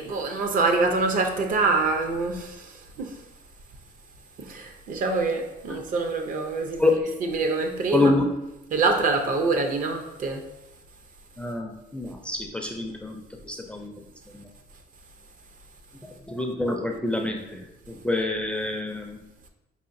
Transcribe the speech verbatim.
boh, non lo so, arrivato a una certa età diciamo che non sono proprio così irresistibile come prima. E l'altra è la paura di notte. Uh, no, sì, poi si vincono tutte queste paure, insomma. Si vincono tranquillamente. Comunque